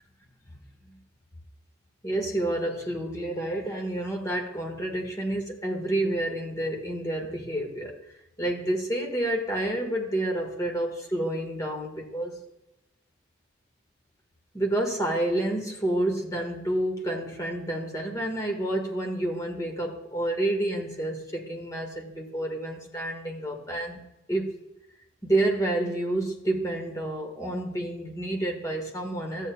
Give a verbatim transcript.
Yes, you are absolutely right, and you know that contradiction is everywhere in their in their behavior. Like they say they are tired, but they are afraid of slowing down because because silence forced them to confront themselves. And I watch one human wake up already anxious, checking message before even standing up, and if their values depend uh, on being needed by someone else.